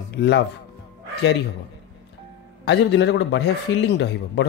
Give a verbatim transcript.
love तैयारी हम आज दिन में गोटे बढ़िया फिलिंग रही